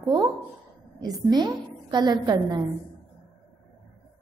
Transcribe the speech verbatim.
को इसमें कलर करना है।